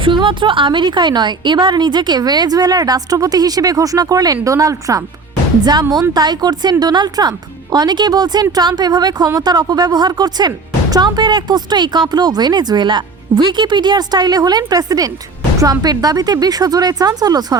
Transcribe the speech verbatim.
শুধুমাত্র আমেরিকায় নয়, এবার নিজেকে ভেনেজুয়েলার রাষ্ট্রপতি হিসেবে ঘোষণা করলেন ডোনাল্ড ট্রাম্প। যা মন তাই করছেন ডোনাল্ড ট্রাম্প। অনেকেই বলছেন ট্রাম্প এভাবে ক্ষমতার অপব্যবহার করছেন। ট্রাম্পের এক পোস্টেই কাঁপল ভেনেজুয়েলা। উইকিপিডিয়ার স্টাইলে হলেন প্রেসিডেন্ট। ট্রাম্পের দাবিতে বিশ্বজুড়ে চাঞ্চল্য ছড়ায়।